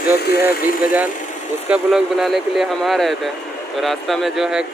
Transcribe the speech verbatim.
जो कि है बिग बाज़ार, उसका ब्लॉग बनाने के लिए हम आ रहे थे। तो रास्ता में जो है